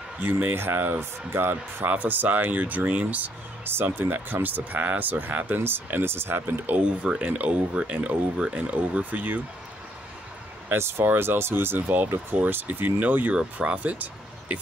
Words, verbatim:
You may have God prophesy in your dreams something that comes to pass or happens, and this has happened over and over and over and over for you. As far as else who is involved, of course, if you know you're a prophet, if